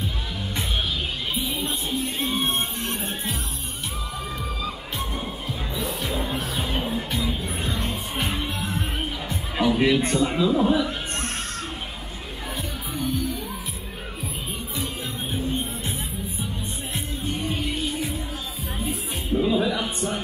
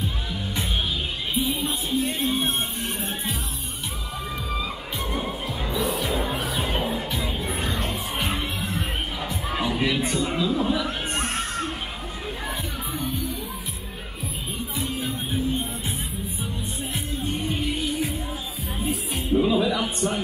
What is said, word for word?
Auf geht's zu lange noch. Nur noch mit acht zwei.